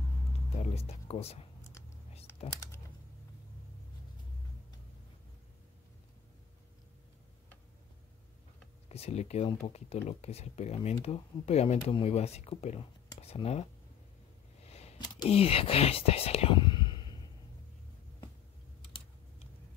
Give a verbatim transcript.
quitarle esta cosa. Ahí está. Que se le queda un poquito lo que es el pegamento. Un pegamento muy básico, pero no pasa nada. Y de acá está, salió.